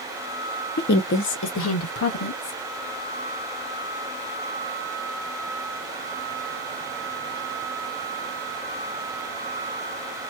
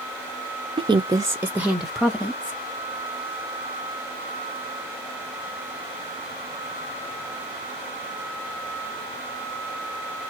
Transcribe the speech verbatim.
I think this is the hand of Providence.